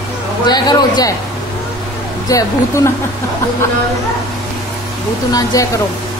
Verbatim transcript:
जय करो, जय जय भूतनाथ, भूतनाथ जय करो।